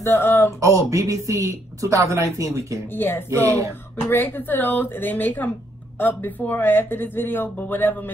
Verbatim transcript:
The um oh B B C twenty nineteen weekend. Yes. Yeah, so yeah. we reacted to those. They may come up before or after this video, but whatever.